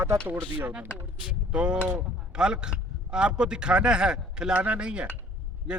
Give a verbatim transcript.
आधा तोड़ दिया उन्होंने। तो फल आपको दिखाना है, खिलाना नहीं है। ये